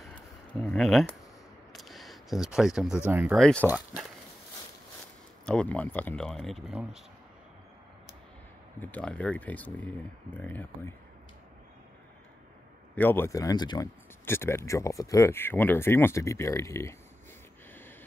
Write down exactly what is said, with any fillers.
Really? So this place comes with its own grave site. I wouldn't mind fucking dying here, to be honest. You could die very peacefully here, very happily. The old bloke that owns the joint is just about to drop off the perch. I wonder if he wants to be buried here.